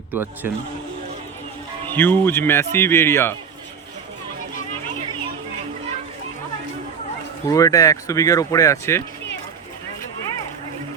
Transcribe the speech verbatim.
দেখতে পাচ্ছেন huge massive area, পুরো এটা একশো বিঘার ওপরে আছে।